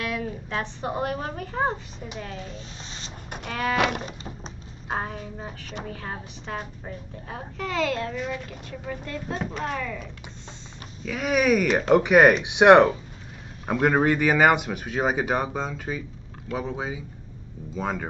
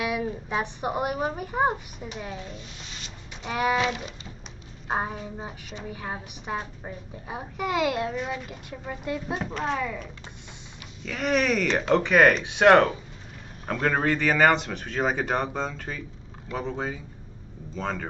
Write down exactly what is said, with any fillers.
And that's the only one we have today. And I'm not sure we have a stamp birthday. Okay, everyone get your birthday bookmarks. Yay! Okay, so I'm going to read the announcements. Would you like a dog bone treat while we're waiting? Wonderful.